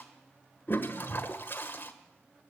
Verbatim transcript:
(no speech)